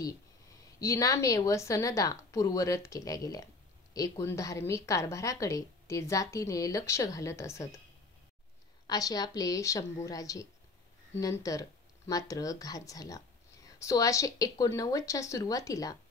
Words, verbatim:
इनामेव सनदा पूर्वरत केल्या गेल्या. एकूण धार्मिक कारभाराकडे ते जातीने लक्ष घालत असत. असे आपले शंभूराजे. नंतर मात्र घात झाला. सोळाशे एकोणनव्वदच्या सुरुवातीला